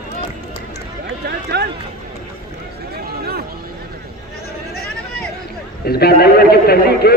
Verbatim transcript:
इस बार लाइवर की पहली